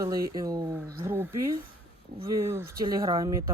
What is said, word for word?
В групі в, в Телеграмі.